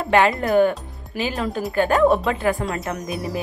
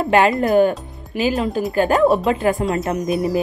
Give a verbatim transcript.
Bad నీళ్ళు ఉంటుంది కదా, ఒబ్బటి రసం అంటాం దీన్ని.